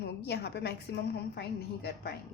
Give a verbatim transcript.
होगी, यहाँ पे मैक्सिमम हम फाइंड नहीं कर पाएंगे।